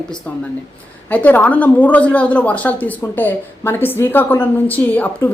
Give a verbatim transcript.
అనిపిస్తోందండి. అయితే రానున్న మూడు రోజుల వ్యవధిలో వర్షాలు తీసుకుంటే మనకి శ్రీకాకుళం నుంచి అప్ టు